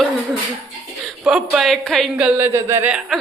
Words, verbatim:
પપ્પા એક ખાઈને ગલ્લા જતા રહ્યા.